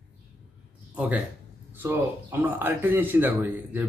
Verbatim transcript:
ওকে, so আমরা আরেকটা জিনিস চিন্তা করি যে